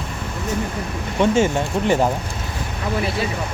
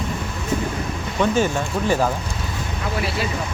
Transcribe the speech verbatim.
कोणते कुठले दादा?